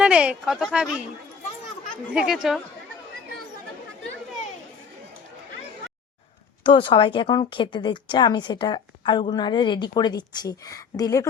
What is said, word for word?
রে কত খাবি দেখেছো? তো সবাইকে এখন খেতে দিচ্ছে, আমি সেটা আলুগুলো রেডি করে দিচ্ছি, দিলে